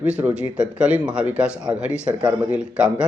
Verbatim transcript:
वीस रोजी तत्कालीन महाविकास आघाडी सरकारमधील कामगार